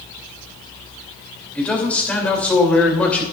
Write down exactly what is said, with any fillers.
He doesn't stand out so very much